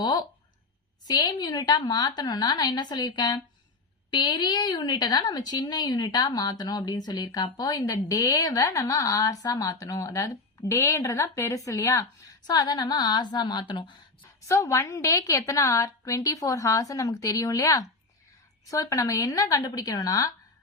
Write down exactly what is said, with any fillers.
Same யூனிட்டா மாத்தணும்னா நான் என்ன சொல்லியிருக்கேன், பெரிய யூனிட்டை தான் நம்ம சின்ன யூனிட்டா மாத்தணும் அப்படின்னு சொல்லியிருக்கேன். அப்போ இந்த டேவை நம்ம ஆர்ஸா மாத்தணும். அதாவது டேன்றதா பெருசு இல்லையா, சோ அதை நம்ம ஆர்ஸா மாத்தணும். சோ ஒன் டேக்கு எத்தனை ஆர், டுவெண்ட்டி ஃபோர் ஹார்ஸ் நமக்கு தெரியும் இல்லையா. சோ இப்ப நம்ம என்ன கண்டுபிடிக்கணும்னா